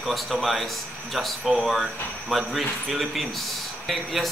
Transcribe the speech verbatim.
customized just for Madrid, Philippines. Yes,